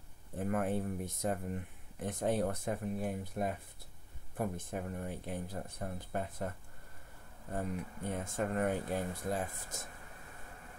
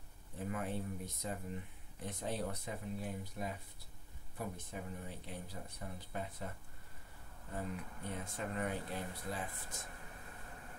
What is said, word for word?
It might even be seven. It's eight or seven games left. Probably seven or eight games, that sounds better. Um, yeah, seven or eight games left.